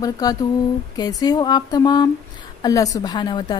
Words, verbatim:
वबरकातुहू। कैसे हो आप तमाम? अल्लाह सुब्हानहू व तआला